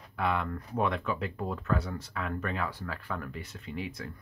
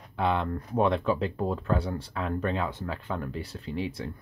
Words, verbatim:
um, while they've got big board presence, and bring out some Mecha Phantom Beasts if you need to.